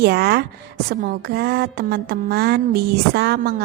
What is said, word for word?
ya. Semoga teman-teman bisa mengambil